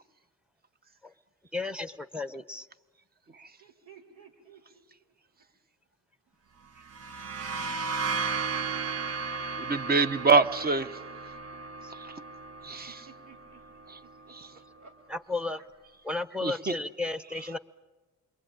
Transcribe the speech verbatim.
Gas is for peasants. What did Baby Bop say? I pull up when I pull up to the gas station.